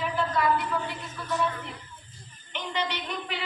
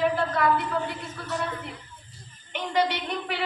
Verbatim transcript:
of Gandhi Public School, Karachi. In the beginning period